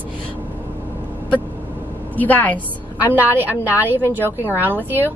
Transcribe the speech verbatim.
But you guys, I'm not I'm not even joking around with you.